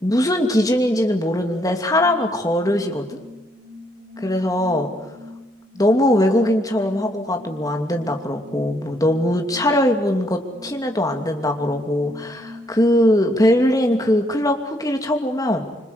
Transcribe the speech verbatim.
무슨 기준인지는 모르는데 사람을 거르시거든? 그래서 너무 외국인처럼 하고 가도 뭐 안 된다 그러고, 뭐 너무 차려입은 것 티내도 안 된다 그러고, 그 베를린 그 클럽 후기를 쳐보면